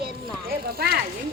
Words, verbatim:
Em mà.